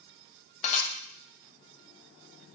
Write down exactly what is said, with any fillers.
(no speech)